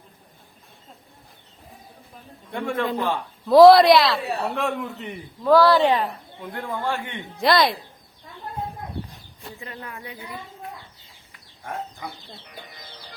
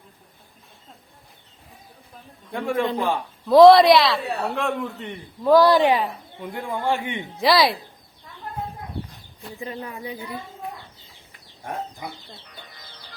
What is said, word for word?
गणपती बाप्पा मोरया, मंगलमूर्ती मोरया, मंदिर मामा की जय. मित्रांनो आले घरी